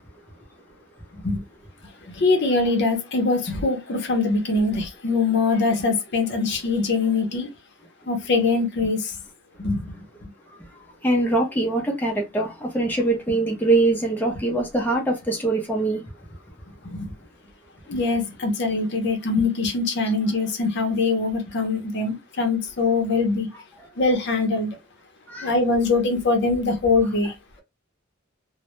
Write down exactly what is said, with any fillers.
He really does. I was hooked from the beginning. The humor, the suspense, and the sheer genuinity of Regan Grace. And Rocky, what a character. A friendship between the Grays and Rocky was the heart of the story for me. Yes, absolutely. Their communication challenges and how they overcome them from so well be well handled. I was rooting for them the whole way.